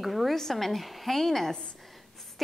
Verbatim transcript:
gruesome and heinous